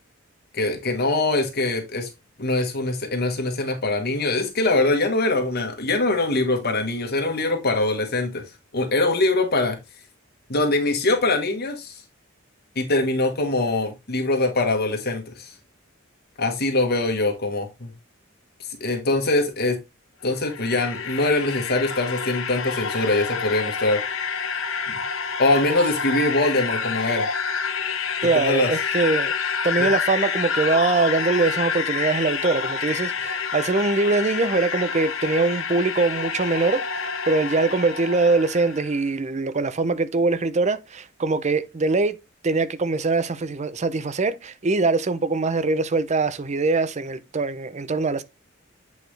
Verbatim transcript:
que, que no, es que es, no es una, esce- no es una escena para niños. Es que la verdad ya no era una, ya no era un libro para niños, era un libro para adolescentes. Un- era un libro para, donde inició para niños y terminó como libro de, para adolescentes. Así lo veo yo, como. Entonces, eh, entonces pues ya no era necesario estar haciendo tanta censura, ya se podría mostrar, o al menos describir Voldemort como era, y todas Claro, las. este, también de la fama como que va dándole esas oportunidades a la autora, como tú dices, al ser un libro de niños era como que tenía un público mucho menor, pero ya al convertirlo de adolescentes y lo, con la fama que tuvo la escritora, como que de ley tenía que comenzar a satisfa- satisfacer y darse un poco más de rienda suelta a sus ideas en el to- en, en torno a las